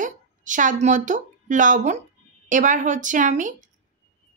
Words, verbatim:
স্বাদ মতো লবণ। এবার হচ্ছে আমি